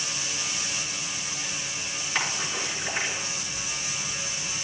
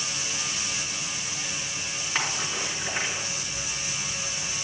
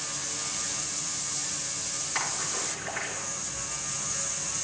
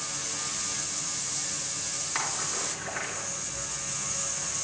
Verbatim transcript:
(no speech)